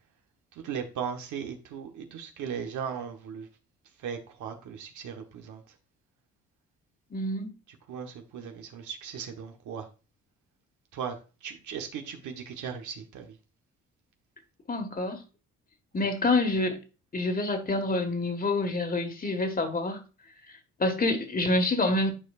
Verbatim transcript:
toutes les pensées et tout, et tout ce que les gens ont voulu faire croire que le succès représente. Mm-hmm. Du coup, on se pose la question, le succès, c'est donc quoi? Toi, tu, tu, est-ce que tu peux dire que tu as réussi ta vie? Pas encore. Mais quand je, je vais atteindre le niveau où j'ai réussi, je vais savoir. Parce que je me suis quand même